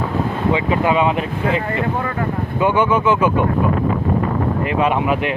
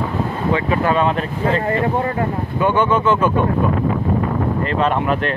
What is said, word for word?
Wait করতে হবে আমাদের একটু একটু গো গো গো গো গো গো। এবার আমরা যে